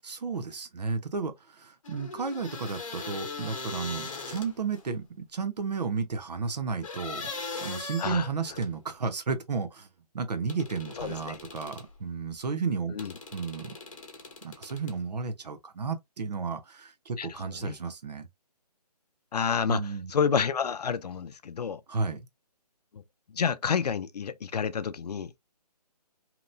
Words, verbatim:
そうですね。例えば、うん、海外とかだったとだったら、あの、ちゃんと目てちゃんと目を見て話さないと、あの、真剣にあ話してんのか、それとも、なんか逃げてんのかなそうですね。とか、うん、そういう風におうん、うん、なんかそういう風に思われちゃうかなっていうのは、結な構感じたりしるほどね。ますね。ああ、ま、うん。そういう場合はあると思うんですけど、はい。じゃあ海外にいら行かれた時に